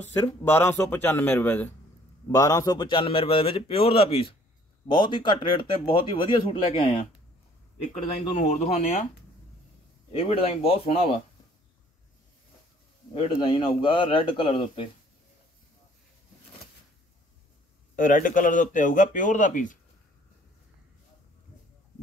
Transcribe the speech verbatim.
सिर्फ बारह सौ पचानवे रुपए दे बारह सौ पचानवे रुपए दे प्योर का पीस बहुत ही घट रेट ते बहुत ही वधिया सूट लैके आए हैं। एक डिजाइन तुहानूं होर दिखाने आ, ये भी डिजाइन बहुत सोहना वा। ये डिजाइन आऊगा रैड कलर दे उत्ते, रैड कलर दे उत्ते आऊगा प्योर का पीस।